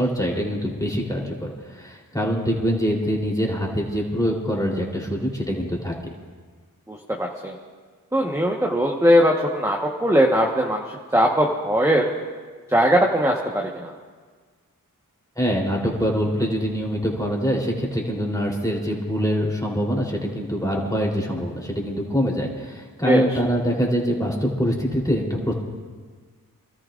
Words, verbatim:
চর্চা এটা কিন্তু বেশি কার্যকর, কারণ দেখবেন যে এতে নিজের হাতের যে প্রয়োগ করার যে একটা সুযোগ সেটা কিন্তু থাকে। বুঝতে পারছি। তো নিয়মিত রোল প্লে বা ছোট নাটক করলে নার্সদের মানসিক চাপ বা ভয়ের জায়গাটা কমে আসতে পারে কিনা? হ্যাঁ, নাটক বা রোল প্লে যদি নিয়মিত করা যায় সেক্ষেত্রে কিন্তু নার্সদের যে ভুলের সম্ভাবনা সেটা কিন্তু আর ভয়ের যে সম্ভাবনা সেটা কিন্তু কমে যায়, কারণ বেশ। তারা দেখা যায় যে বাস্তব পরিস্থিতিতে একটা